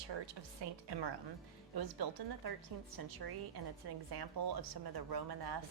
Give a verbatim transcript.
Church of Saint Emmeram. It was built in the thirteenth century, and it's an example of some of the Romanesque